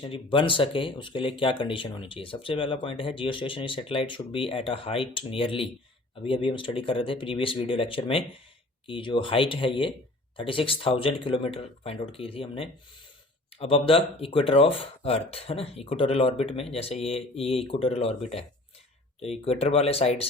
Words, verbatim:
बन सके उसके लिए क्या कंडीशन होनी चाहिए। सबसे पहला पॉइंट है जियो stationery satellite should be at a height nearly, अभी अभी हम स्टडी कर रहे थे प्रीवियस वीडियो लेक्चर में कि जो हाइट है ये thirty six thousand kilometre find out की थी हमने, above the equator of earth, है ना, इक्वेटोरियल ऑर्बिट में। जैसे ये ये इक्वेटोरियल ऑर्बिट है तो इक्वेटर वाले साइड